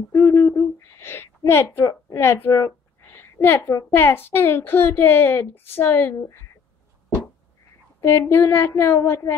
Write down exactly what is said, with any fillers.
network, network, network pass included. So if you do not know what